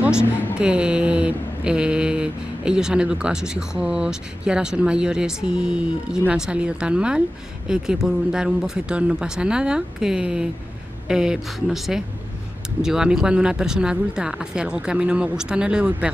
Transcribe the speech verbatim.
que eh, ellos han educado a sus hijos y ahora son mayores y, y no han salido tan mal, eh, que por dar un bofetón no pasa nada, que eh, no sé, yo a mí cuando una persona adulta hace algo que a mí no me gusta no le voy pegando.